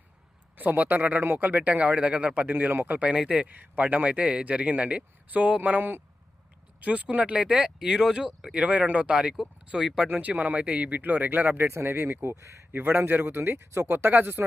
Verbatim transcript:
So మొత్తం రెండు రెండు మొక్కలు పెట్టాం కాబట్టి దగ్గర దగ్గర పద్దెనిమిది వేల మొక్కల పైన అయితే పడడం అయితే జరిగిందండి. సో మనం చూసుకున్నట్లయితే ఈరోజు ఇరవై రెండవ తారీఖు. సో ఇప్పటి నుంచి మనమైతే ఈ బిట్లో రెగ్యులర్ అప్డేట్స్ అనేవి మీకు ఇవ్వడం జరుగుతుంది. సో కొత్తగా చూస్తున్న